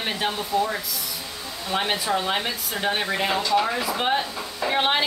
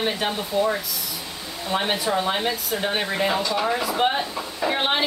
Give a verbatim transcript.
Done before. It's alignments are alignments. They're done every day on cars, but you're aligning